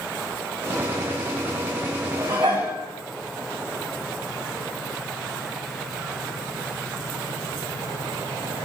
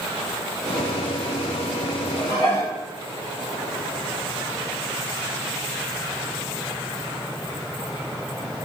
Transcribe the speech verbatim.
(no speech)